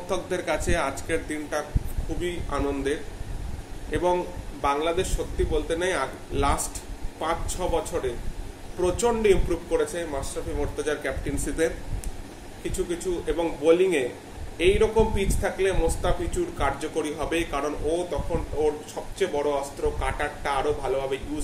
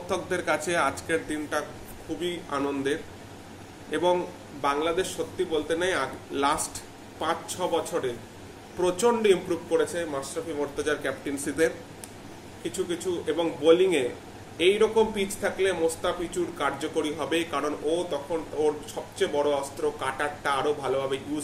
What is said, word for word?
সমর্থকদের কাছে আজকের দিনটা খুবই আনন্দের এবং বাংলাদেশ সত্যি বলতে নেই লাস্ট পাঁচ ছ বছরে প্রচন্ড ইমপ্রুভ করেছে মাশরাফি মুর্তজার ক্যাপ্টেন্সিতে কিছু কিছু এবং বোলিং এ এইরকম পিচ থাকলে মোস্তাফিজুর কার্যকরী হবে, কারণ ও তখন ওর সবচেয়ে বড় অস্ত্র কাটারটা আরো ভালোভাবে ইউজ